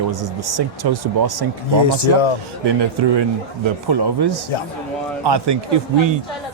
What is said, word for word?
It was the sink toast to bar sink bar yes, masala. Yeah. Then they threw in the pullovers. Yeah. I think if we